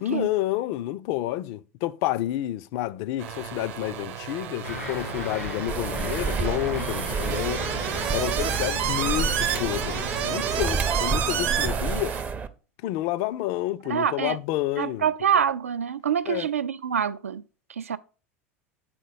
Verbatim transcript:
Que Não, não pode. Então, Paris, Madrid, que são cidades mais antigas e foram fundadas da mesma maneira, Londres também, eram todas cidades muito podres. Muito podres. Tem muita gente morria por não lavar a mão, por não ah, tomar é a banho. própria água, né? Como é que eles É. bebiam água? Que esse